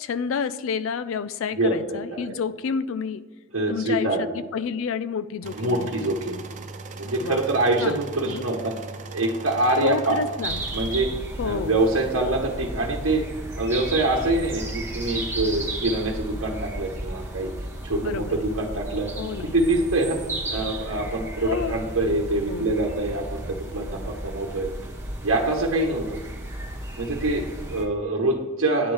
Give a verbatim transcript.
छंद असलेला व्यवसाय करायचा, व्यवसाय ही करायचा. जोखीम तुम्ही अ, तुमच्या आयुष्यातली स्वीकारली. पहिली आणि मोठी जोखीम मोठी होती. जोखीम होती. म्हणजे खरं तर हां. आयुष्यातच प्रश्न होता. एक तर आर या हो, पार. खरंच ना. म्हणजे अ, हो. व्यवसाय चालला तर ठीक आणि ते व्यवसाय असंही नाहीये, की तुम्ही एक अ, किराण्याचं दुकान टाकलंय किंवा काही छोटं-मोठं बरोबर. दुकान टाकलं, हो की ना. ते दिसतंय ना. अ, आपण प्रॉडक्ट हो. आणतोय, ते विकले हं. जातंय, आपण त्यातून नफा कमवतोय. यात असं काही नव्हतं. म्हणजे ते अ, रोजच्या